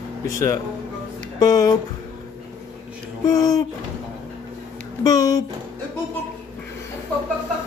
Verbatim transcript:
于是 ，boop boop boop boop。